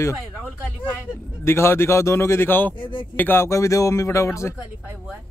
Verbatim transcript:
Rahul qualify दिखाओ दिखाओ दोनों के दिखाओ। एक आपका भी दो मम्मी फटाफट से।